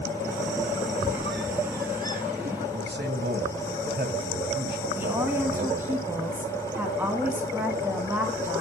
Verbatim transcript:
The Oriental peoples have always spread their laughter